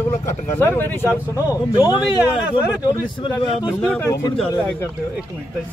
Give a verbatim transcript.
sir मेरी गल सुनो, जो भी है ना सर, जो भी तुम जा रहे हो एक मिनट